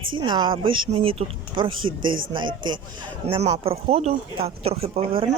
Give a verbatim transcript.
Ціна, аби ж мені тут прохід десь знайти. Нема проходу. Так, трохи поверну.